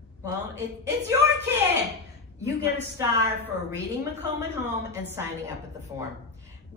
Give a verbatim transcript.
Well, it, it's your kid. You get a star for reading Macomb at home and signing up at the form.